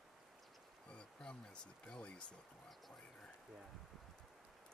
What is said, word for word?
Well, the problem is the bellies look a lot whiter. Yeah.